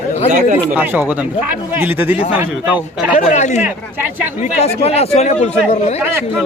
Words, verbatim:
अशा अगोदर दिली तर दिलीच नाही का विकास कोणा सोन्या